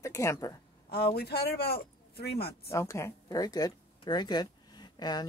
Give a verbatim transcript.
the camper? Uh, we've had it about three months. Okay, very good, very good. And